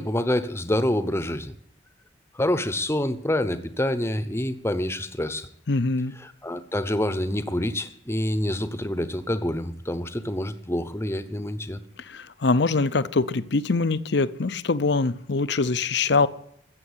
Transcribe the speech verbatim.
Помогает здоровый образ жизни. Хороший сон, правильное питание и поменьше стресса. Мгм. А также важно не курить и не злоупотреблять алкоголем, потому что это может плохо влиять на иммунитет. А можно ли как-то укрепить иммунитет, ну, чтобы он лучше защищал?